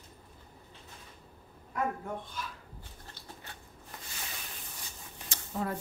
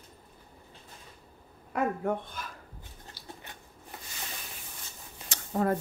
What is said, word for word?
Alors, on l'a